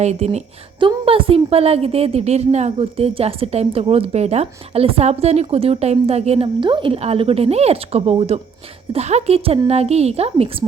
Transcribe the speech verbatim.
ಇದ್ದೀನಿ. ತುಂಬ ಸಿಂಪಲ್ ಆಗಿದೆ, ದಿಢೀರ್ನೇ ಆಗುತ್ತೆ, ಜಾಸ್ತಿ ಟೈಮ್ ತೊಗೊಳೋದು ಬೇಡ. ಅಲ್ಲಿ ಸಾಬುದಾನಿ ಕುದಿಯೋ ಟೈಮ್ದಾಗೆ ನಮ್ಮದು ಇಲ್ಲಿ ಆಲೂಗಡ್ಡೆನೇ ಹೆರ್ಚ್ಕೋಬಹುದು. ಇದು ಹಾಕಿ ಚೆನ್ನಾಗಿ ಈಗ ಮಿಕ್ಸ್